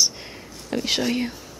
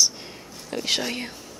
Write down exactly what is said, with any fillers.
Let me show you.